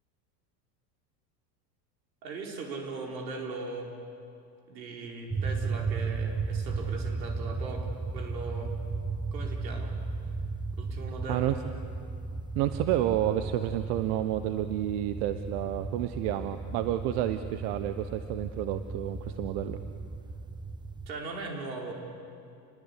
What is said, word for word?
Hai visto quel nuovo modello di Tesla che è stato presentato da poco? Quello, come si chiama? L'ultimo Ah, non, modello? non sapevo avessero presentato un nuovo modello di Tesla. Come si chiama? Ma co- cosa di speciale? Cosa è stato introdotto con questo modello? Cioè non è nuovo,